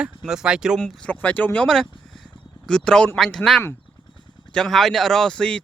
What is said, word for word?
nó phải chôm sọc phải chôm nhóm này cứ trôn bánh tháng năm chẳng hỏi nè rosi